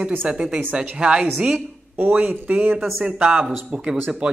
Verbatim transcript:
cento e setenta e sete reais e oitenta centavos, porque você pode